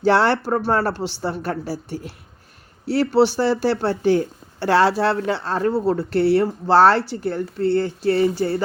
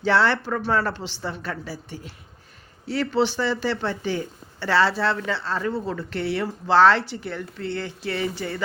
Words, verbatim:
ന്യായപ്രമാണ പുസ്തകം കണ്ടെത്തി. ഈ പുസ്തകത്തെപ്പറ്റി രാജാവിന് അറിവ് കൊടുക്കുകയും വായിച്ച് കേൾപ്പിക്കുകയും ചെയ്ത